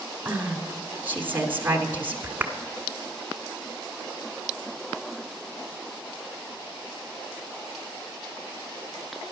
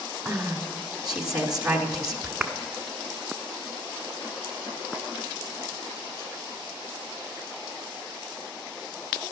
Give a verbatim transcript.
Uh, she said, striving to smile.